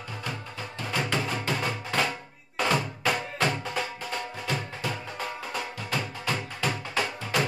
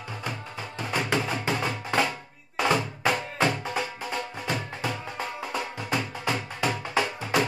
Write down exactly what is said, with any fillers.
(no speech)